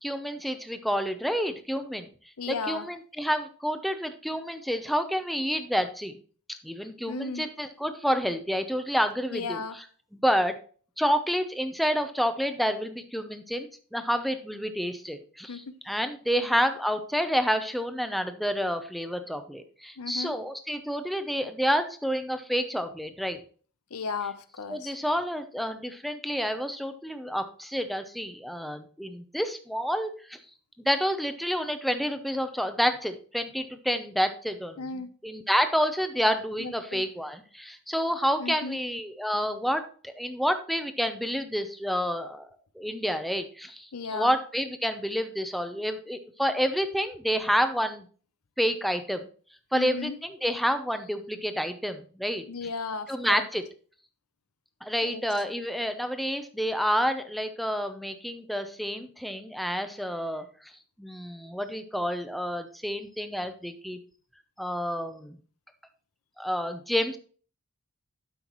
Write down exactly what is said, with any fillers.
cumin seeds we call it, right? Cumin. The Yeah. cumin they have coated with cumin seeds. How can we eat that? See, even cumin Mm. seeds is good for healthy. I totally agree with you. Yeah. But chocolates, inside of chocolate there will be cumin seeds. Now how it will be tasted? And they have outside they have shown another uh, flavor chocolate. Mm-hmm. So see, totally they they are storing a fake chocolate, right? Yeah, of So course. this all is uh, differently. I was totally upset. I see uh, in this small, that was literally only twenty rupees of chocolate. That's it. twenty to ten. That's it only. Mm. In that also they are doing a fake one. So how can Mm-hmm. we? Uh, what in what way we can believe this? Uh, India, right? Yeah. What way we can believe this all? Ev- For everything they have one fake item. For Mm-hmm. everything they have one duplicate item, right? Yeah, To of match it, course. right? uh, Yes. ev- uh, nowadays they are like uh, making the same thing as uh, mm, what we call uh, same thing as they keep um, uh, gems